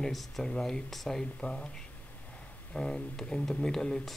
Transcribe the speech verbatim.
it's the right sidebar, and in the middle it's